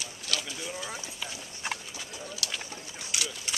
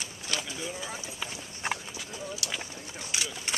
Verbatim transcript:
Y'all been doing all right?